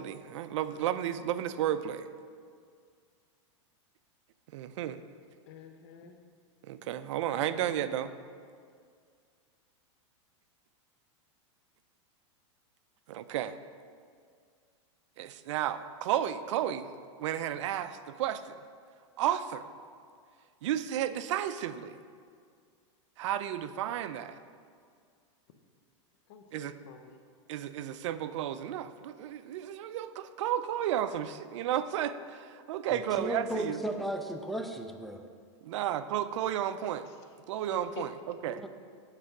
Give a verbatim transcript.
I love loving these loving this wordplay. Mm-hmm. Mm-hmm. Okay, hold on. I ain't done yet though. Okay. It's now Chloe. Chloe went ahead and asked the question. Author, you said decisively. How do you define that? Is it is it, is a simple close enough? Chloe, Chloe on some shit. You know what I'm saying? Okay, Chloe, I see you. Stop asking questions, bro. Nah, Chloe, Chloe on point. Chloe on point. Okay.